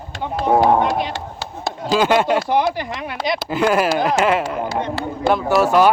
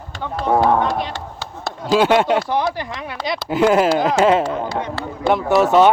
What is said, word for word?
ลำตัวหางเอสลำตัวซอแต่หางนั่นเอสลำตัวซอ